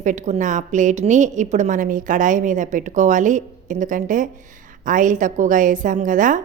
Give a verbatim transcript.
పెట్టుకున్న ఆ ప్లేట్ని ఇప్పుడు మనం ఈ కడాయి మీద పెట్టుకోవాలి. ఎందుకంటే ఆయిల్ తక్కువగా వేసాం కదా.